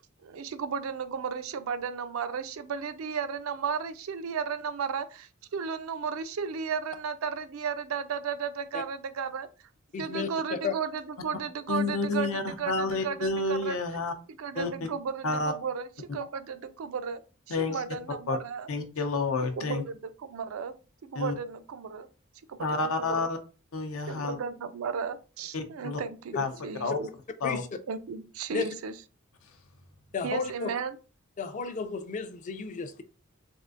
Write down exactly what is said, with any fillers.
Ishikubadana Gumarisha Badana Marasha Balidiarana Marishiliarana Mara Shulunu Morishiliarana Taradiara da da da da da Gara da Gara. You the go to go to the go to the go to the go to the go to the go to the go to the Kubara, the Kubara, Shikabata the Kubara, Shimada Namara. Thank you, Lord. Thank you. Kumara, Shikabada Kumara, Shikabada. Hallelujah. Thank you, Jesus. Thank you, Jesus. The yes, Holy amen. Ghost, the Holy Ghost was mesmerized. You just